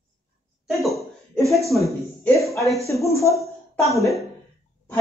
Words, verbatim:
তাই তো fx মানে কি f আর x এর গুণফল তাহলে